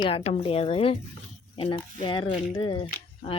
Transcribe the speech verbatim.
காட்ட முடியாது. ஏன்னா தேர் வந்து